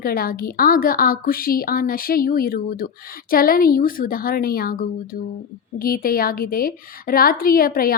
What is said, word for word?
ಗಳಾಗಿ ಆಗ ಆ ಖುಷಿ, ಆ ನಶೆಯೂ ಇರುವುದು, ಚಲನೆಯೂ ಸುಧಾರಣೆಯಾಗುವುದು. ಗೀತೆಯಾಗಿದೆ. ರಾತ್ರಿಯ ಪ್ರಯಾಣ